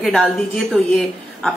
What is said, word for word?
के डाल दीजिए तो ये आप